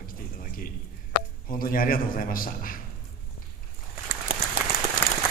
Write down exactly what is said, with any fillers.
来ていただき本当にありがとうございました。